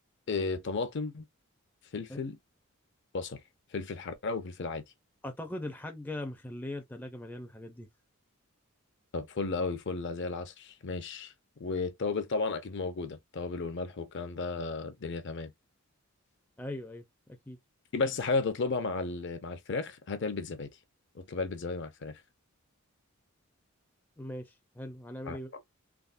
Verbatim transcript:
آه، طماطم، فلفل، بصل، فلفل حراق وفلفل عادي. اعتقد الحاجة مخلية التلاجة مليانة الحاجات دي. طب فل قوي، فل زي العسل. ماشي، والتوابل طبعا اكيد موجوده، التوابل والملح والكلام ده. الدنيا تمام. ايوه ايوه اكيد. في بس حاجه تطلبها مع ال- مع الفراخ، هات علبه زبادي. اطلب علبه زبادي مع الفراخ. ماشي حلو، هنعمل ايه بقى؟